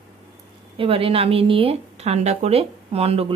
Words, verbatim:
এবারে নামিয়ে নিয়ে ঠান্ডা করে মন্ডগুলো